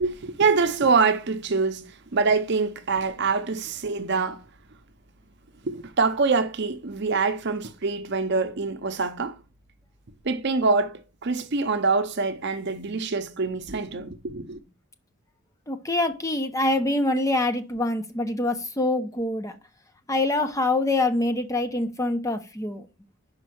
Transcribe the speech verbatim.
Yeah, that's so hard to choose, but I think I have to say the takoyaki we had from street vendor in Osaka. Piping hot, crispy on the outside, and the delicious creamy center. Takoyaki, I have been only had it once, but it was so good. I love how they are made it right in front of you.